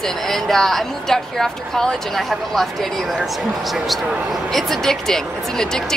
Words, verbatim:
And uh, I moved out here after college and I haven't left yet either. Same, same story. It's addicting. It's an addicting